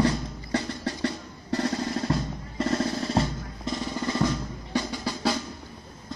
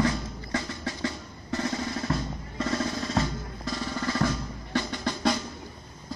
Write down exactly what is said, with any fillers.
(no speech)